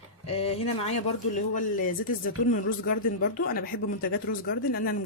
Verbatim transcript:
آه هنا معايا برضو اللي هو زيت الزيتون من روز جاردن. برضو انا بحب منتجات روز جاردن لان انا